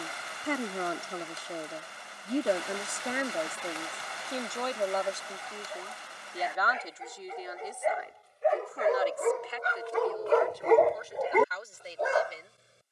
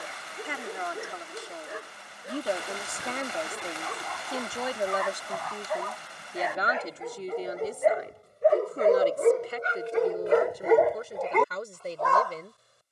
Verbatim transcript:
Patting her Aunt Culliver's shoulder. You don't understand those things. She enjoyed her lover's confusion. The advantage was usually on his side. People were not expected to be allergic in proportion to the houses they'd live in.